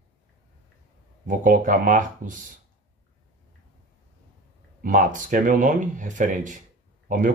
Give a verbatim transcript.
Vou colocar Marcos Matos, que é meu nome, referente ao meu